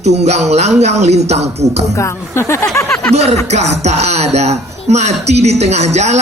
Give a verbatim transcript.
tunggang langgang lintang pukang. Berkah tak ada, mati di tengah jalan.